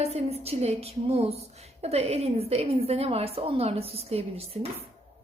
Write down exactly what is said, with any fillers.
İsterseniz çilek, muz ya da elinizde, evinizde ne varsa onlarla süsleyebilirsiniz.